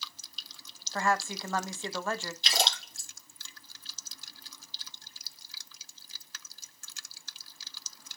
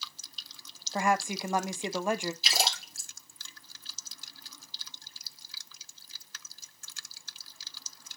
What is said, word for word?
Perhaps you can let me see the ledger.